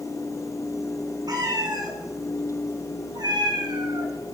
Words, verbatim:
(no speech)